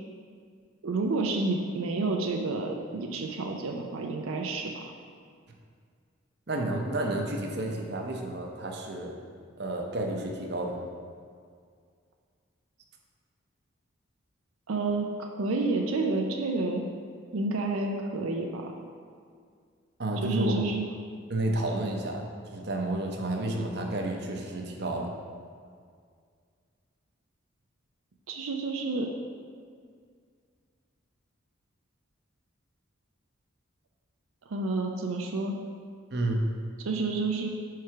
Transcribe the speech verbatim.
如果是你没有这个已知条件的话，应该是吧？那你能那你能具体分析一下为什么它是呃概率是提高的吗？呃，可以，这个这个应该可以吧？啊，就就是只是跟你讨论一下，就是在某种情况下，为什么它概率确实是提高了？就是就是呃，怎么说？嗯就是就是